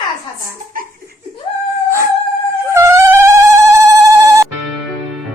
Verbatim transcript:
(no speech)